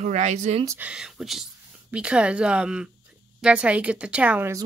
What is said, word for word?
Horizons, which is because um that's how you get the talent as well.